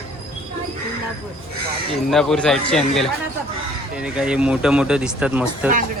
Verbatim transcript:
इंदापूर साईडची आणलेलं. ते काही मोठं मोठं दिसतात मस्त.